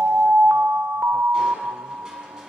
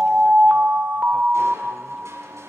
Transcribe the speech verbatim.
(no speech)